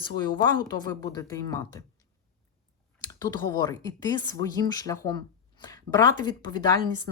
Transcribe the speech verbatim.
свою увагу, то ви будете і мати. Тут говорить, іти своїм шляхом, брати відповідальність